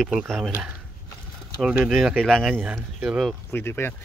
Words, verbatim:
full camera. Although hindi na kailangan yan, pero pwede pa yan.